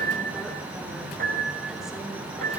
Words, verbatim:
(no speech)